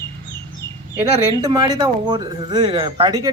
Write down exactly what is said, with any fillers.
ஏன்னா ரெண்டு மாடி தான் ஒவ்வொரு இது படிக்கட்டு